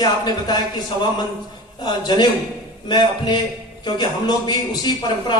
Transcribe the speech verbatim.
आपने बताया कि सवा मन जनेऊ मैं अपने, क्योंकि हम लोग भी उसी परंपरा